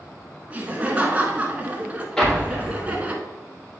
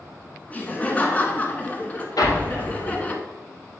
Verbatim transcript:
(no speech)